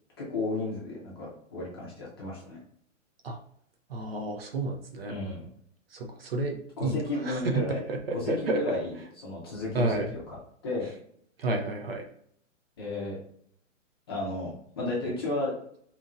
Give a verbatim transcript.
結構大人数でなんか割り勘してやってましたね。あ、ああ、そうなんですね。うん。そっか、それいいな。ご席分ぐらい、ご席ぐらい、その続きの席を買って、はいはいはい。えーあの、まあ、大体うちは